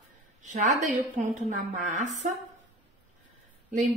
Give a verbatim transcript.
Já dei o ponto na massa. Lembrando